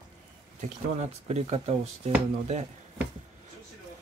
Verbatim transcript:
適当な作り方をしているので